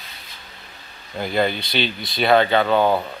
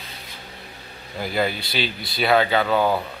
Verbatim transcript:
Uh, yeah, you see, you see how I got it all